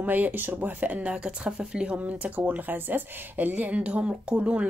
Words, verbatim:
ماء يشربوها فانها كتخفف لهم من تكون الغازات. اللي عندهم القولون